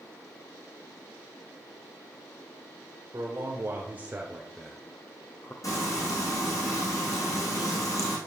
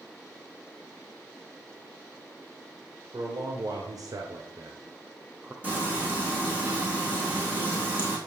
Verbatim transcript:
For a long while he sat like that.